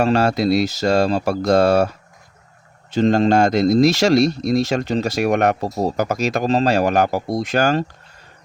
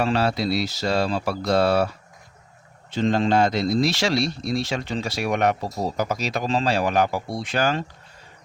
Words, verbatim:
Ang natin is uh, mapag uh, tune lang natin initially, initial tune kasi wala po po, papakita ko mamaya, wala pa po siyang